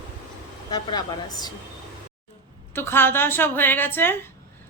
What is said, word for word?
তারপর আবার আসছি। তো খাওয়া দাওয়া সব হয়ে গেছে,